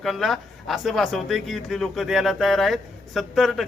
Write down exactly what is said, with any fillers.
लोकांना असं भासवते की इथली लोक द्यायला तयार आहेत. सत्तर टक्के